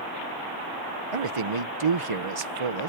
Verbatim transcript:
Everything we do here is foolish.